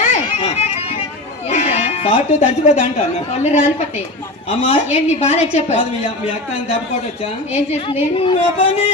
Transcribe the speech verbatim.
సాటు తడిచిపోతా అంట ఒళ్ళు రాలిపోతాయి. అమ్మా ఏంటి నీ బాధ చెప్పు. మీ అక్క దెబ్బ కొట్టొచ్చా? ఏం చేసింది?